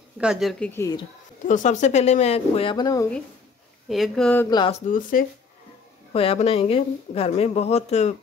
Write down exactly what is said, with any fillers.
गाजर की खीर। तो सबसे पहले मैं खोया बनाऊंगी। एक गिलास दूध से खोया बनाएंगे घर में, बहुत